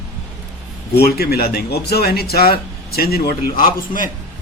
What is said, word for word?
घोल के मिला देंगे। ऑब्जर्व एनी चार चेंज इन वाटर। आप उसमें